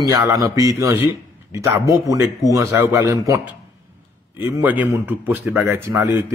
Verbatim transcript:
y a là dans pays étranger, il est bon pour nèg courant ça pour rendre compte. Et moi gen moun tout poster bagay ti malé